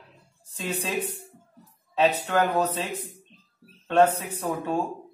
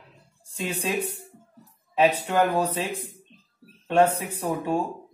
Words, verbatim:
C six H twelve O six plus six O two